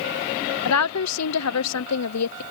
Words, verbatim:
About her seemed to hover something of the